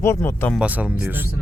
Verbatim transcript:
Sport moddan basalım diyorsun. İstersen